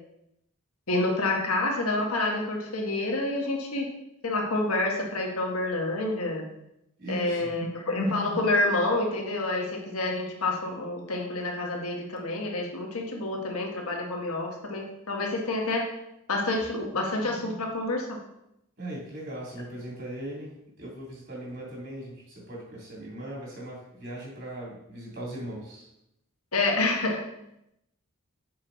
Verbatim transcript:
vindo pra cá, você dá uma parada em Porto Ferreira e a gente, sei lá, conversa pra ir pra Uberlândia. Isso. É, eu, eu falo com meu irmão, entendeu? Aí se quiser a gente passa um, um tempo ali na casa dele também. Ele é muito gente boa também, trabalha em home office também. Talvez vocês tenham até bastante, bastante assunto pra conversar. Aí, que legal, você me apresenta ele, eu vou visitar minha irmã também, a gente, você pode conhecer a minha irmã, vai ser uma viagem para visitar os irmãos. É,